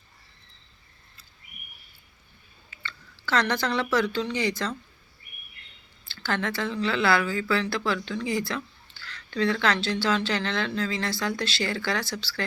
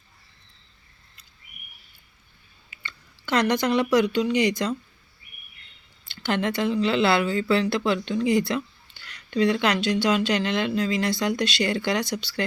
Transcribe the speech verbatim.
कांदा चांगला परतून घ्यायचा. कांदा चांगला लाल होईपर्यंत परतून घ्यायचा. तुम्ही जर कांचन चव्हाण चॅनलला नवीन असाल तर शेअर करा, सबस्क्राईब